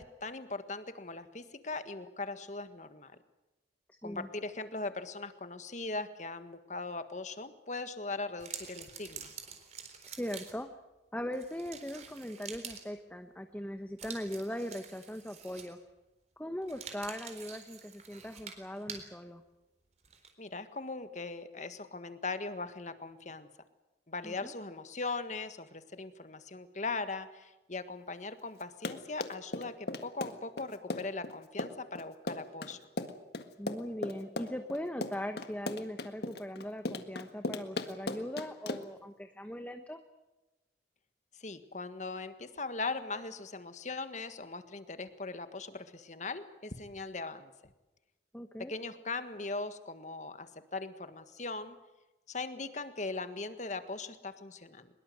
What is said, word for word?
es tan importante como la física y buscar ayuda es normal. Sí. Compartir ejemplos de personas conocidas que han buscado apoyo puede ayudar a reducir el estigma. Cierto. A veces esos comentarios afectan a quienes necesitan ayuda y rechazan su apoyo. ¿Cómo buscar ayuda sin que se sienta juzgado ni solo? Mira, es común que esos comentarios bajen la confianza. Validar Ujú. sus emociones, ofrecer información clara y acompañar con paciencia ayuda a que poco a poco recupere la confianza para buscar apoyo. Muy bien. ¿Y se puede notar si alguien está recuperando la confianza para buscar ayuda o aunque sea muy lento? Sí, cuando empieza a hablar más de sus emociones o muestra interés por el apoyo profesional, es señal de avance. Ok. Pequeños cambios, como aceptar información, ya indican que el ambiente de apoyo está funcionando.